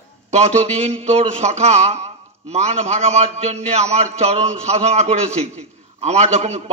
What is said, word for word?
কতদিন তোর সখা মান ভাঙাবার জন্য আমার চরণ সাধনা করেছে। আমার যখন